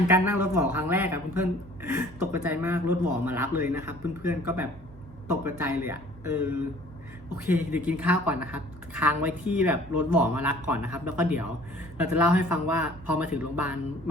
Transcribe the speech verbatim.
การนั่งรถหวอครั้งแรกอะเพื่อนๆตกใจมากรถหวอมารับเลยนะครับเพื่อนๆก็แบบตกใจเลยอะเออโอเคเดี๋ยวกินข้าวก่อนนะครับค้างไว้ที่แบบรถหวอมารับก่อนนะครับแล้วก็เดี๋ยวเราจะเล่าให้ฟังว่าพอมาถึงโรงพยาบาล